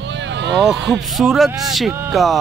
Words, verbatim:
खूबसूरत सिक्का।